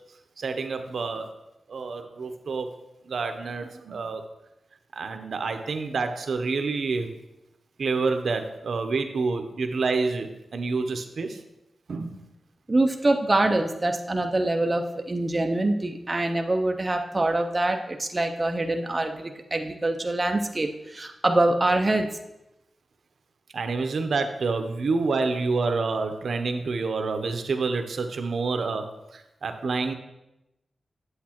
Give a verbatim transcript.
setting up uh, uh, rooftop gardeners, uh, and I think that's a really clever that uh, way to utilize and use the space. Rooftop gardens, that's another level of ingenuity. I never would have thought of that. It's like a hidden agri- agricultural landscape above our heads. And imagine that uh, view while you are uh, trending to your uh, vegetable. It's such a more uh, applying